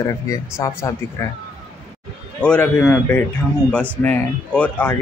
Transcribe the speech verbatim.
तरफ ये साफ साफ दिख रहा है। और अभी मैं बैठा हूँ बस में और आगे